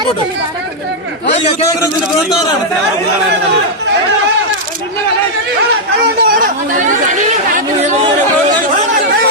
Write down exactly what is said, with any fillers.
youth